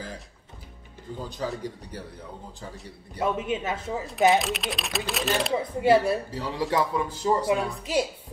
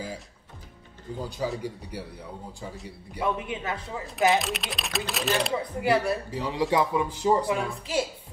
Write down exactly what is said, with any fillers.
We're gonna try to get it together, y'all. We're gonna try to get it together. Oh, we getting our shorts back. We getting, we getting yeah. our shorts together. Be, be on the lookout for them shorts. For now. them skits.